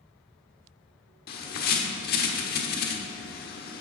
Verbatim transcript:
(no speech)